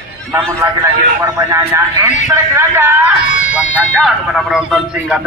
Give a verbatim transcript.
Namun lagi-lagi luar banyaknya intrik saja. Bang Ganjar kepada penonton sehingga